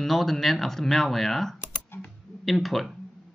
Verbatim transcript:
know the name of the malware, input